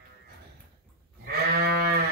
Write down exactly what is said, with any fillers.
(no speech)